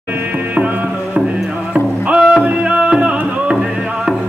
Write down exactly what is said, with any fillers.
(no speech)